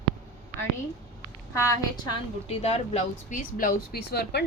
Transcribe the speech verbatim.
आणि हा आहे छान बुट्टीदार ब्लाउज पीस. ब्लाउज पीसवर पण